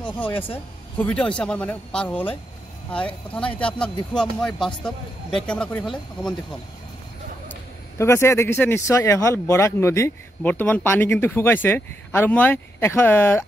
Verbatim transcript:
হৈ আছে সুবিধা হৈছে আমাৰ মানে পাৰ হ'বলৈ কথা নাই এতিয়া আপোনাক দেখুৱাম মই বাস্তৱ বেক কেমেৰা কৰি ফেলে অকমান দেখুৱাম তো কৈছে দেখিছে নিশ্চয় এ হল বৰাক নদী বৰ্তমান পানী কিন্তু শুকাইছে আৰু মই